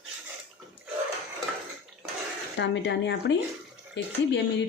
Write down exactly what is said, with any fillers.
ટામેટાને આપણે એકથી બે મિનિટ